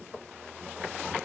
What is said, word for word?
(no speech)